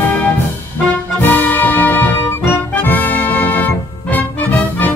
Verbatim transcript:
(no speech)